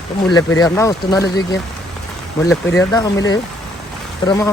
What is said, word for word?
മുല്ലപ്പെരിയാറിൻ്റെ അവസ്ഥ ഒന്ന് ആലോചിക്കാം. മുല്ലപ്പെരിയാർ ഡാമിൽ ഇത്ര